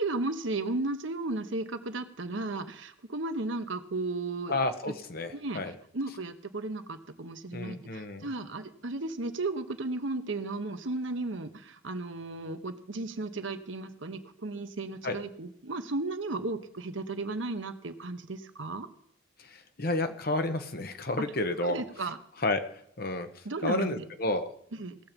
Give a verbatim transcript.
人がもし同じような性格だったら、ここまでなんかこう、ああ、そうっすね。ね、はい。うまくやってこれなかったかもしれないんで、うんうん。じゃあ、あれあれですね、中国と日本っていうのはもうそんなにも、あの、こう人種の違いって言いますかね、国民性のはい。違いって、まあ、そんなには大きく隔たりはないなっていう感じですか？いやいや、変わりますね。変わあ、るけれそうですど、か。はい。うん。どん変わるんですな風にけど、ええ。